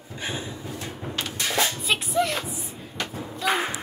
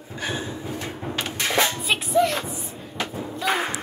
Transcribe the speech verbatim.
Success!